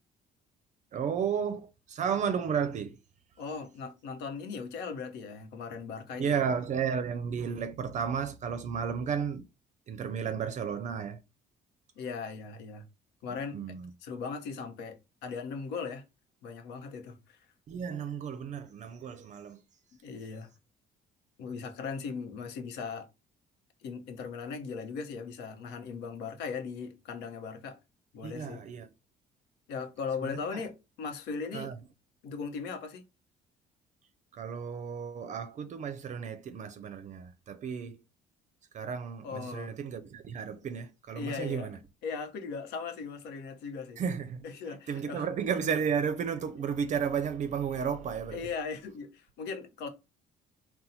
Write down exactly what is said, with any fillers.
Oh, sama dong berarti. Oh, n- nonton ini ya U C L berarti ya yang kemarin Barca itu Iya, ya. saya yang di leg pertama kalau semalam kan Inter Milan Barcelona ya. Iya, iya, iya. Kemarin eh, Hmm. seru banget sih sampai ada enam gol ya. Banyak banget itu. Iya, enam gol bener, enam gol semalam. Iya, bisa keren sih masih bisa In- Inter Milannya gila juga sih ya bisa nahan imbang Barca ya di kandangnya Barca. Boleh sih. Iya, iya. Ya kalau boleh tahu nih Sebenarnya Mas Phil ini eh, dukung timnya apa sih? kalau aku tuh Manchester United mas sebenarnya, tapi sekarang Manchester Oh, United nggak bisa diharapin ya. Kalau iya masnya iya. gimana? Iya, aku juga sama sih Master United juga sih. Iya. Tim kita berarti nggak bisa diharapin untuk berbicara banyak di panggung Eropa ya berarti. Iya, iya. Mungkin kalau